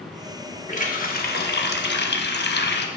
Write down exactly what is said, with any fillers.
(no speech)